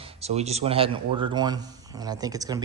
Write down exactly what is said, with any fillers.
So we just went ahead and ordered one, and I think it's gonna be